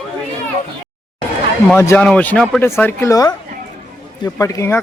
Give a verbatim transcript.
మధ్యాహ్నం వచ్చినప్పటి సర్కిల్ ఇప్పటికి ఇంకా